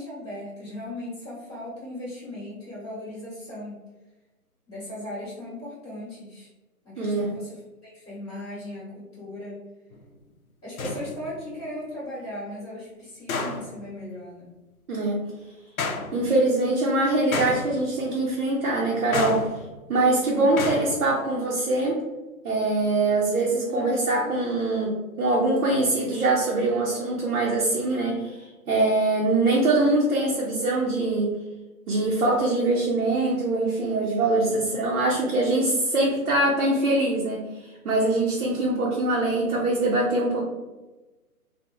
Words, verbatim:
abertos, realmente só falta o investimento e a valorização dessas áreas tão importantes. A questão hum. que você falou da enfermagem, a cultura. As pessoas estão aqui querendo trabalhar, mas elas precisam receber melhor, né? É. Infelizmente é uma realidade que a gente tem que enfrentar, né, Carol? Mas que bom ter esse papo com você. É, às vezes conversar com, com algum conhecido já sobre um assunto mais assim, né? É, nem todo mundo tem essa visão de, de falta de investimento, enfim, ou de valorização. Acho que a gente sempre tá, tá infeliz, né? Mas a gente tem que ir um pouquinho além e talvez debater um pouco